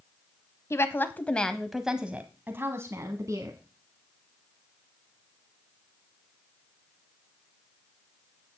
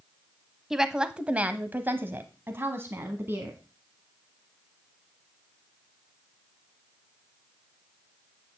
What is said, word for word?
He recollected the man who had presented it, a tallish man with a beard.